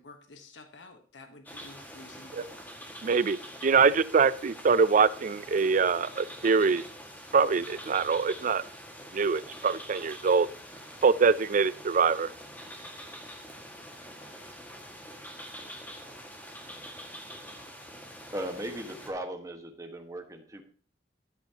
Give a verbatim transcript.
work this stuff out. That would be reasonable. Maybe. You know, I just actually started watching a, uh, a series. Probably it's not old. It's not new. It's probably ten years old. Called Designated Survivor. Uh, maybe the problem is that they've been working too